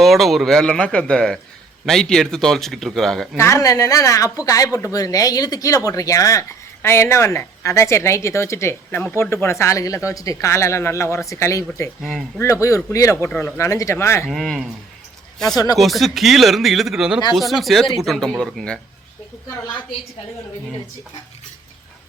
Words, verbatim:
அதோட ஒரு வேலைனாக்க அந்த நைட்டி எடுத்து துவைச்சிக்கிட்டு இருக்கிறாங்க. காரணம் என்னன்னா, நான் அப்பு காய போட்டு போயிருந்தேன், இழுத்து கீழே போட்டிருக்கேன். நான் என்ன பண்ணேன், அதான் சரி நைட்டியை துவைச்சிட்டு நம்ம போட்டு போன சாலுகளை துவைச்சிட்டு காலெல்லாம் நல்லா உரசி கழுவி போட்டு உள்ள போய் ஒரு குளியல போட்டுறணும். நனைஞ்சிட்டமா நான் சொன்ன கொசு கீழே இருந்து இழுத்துக்கிட்டு வந்தா கொசு சேர்த்து கூட்டு வந்துட்டோம் போல இருக்குங்க. குக்கரெல்லாம் தேய்ச்சி கழுவணும் வெளியில வச்சு.